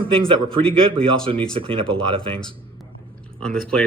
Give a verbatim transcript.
things that were pretty good, but he also needs to clean up a lot of things. On this play,